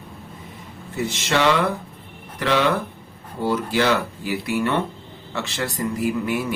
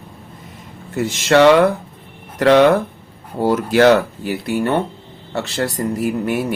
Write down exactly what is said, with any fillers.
फिर श, त्र और ज्ञ, ये तीनों अक्षर सिंधी में